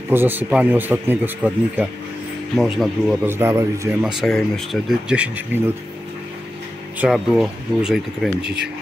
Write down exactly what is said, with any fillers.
Po zasypaniu ostatniego składnika można było rozdawać, widziałem, a sajemy jeszcze dziesięć minut. Trzeba było dłużej dokręcić.